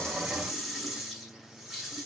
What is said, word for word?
(no speech)